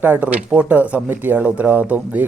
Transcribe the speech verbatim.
ആയിട്ട് report submit ചെയ്യാനുള്ള ഉത്തരവാദിത്വം